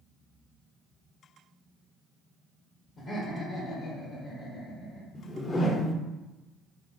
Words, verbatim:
(no speech)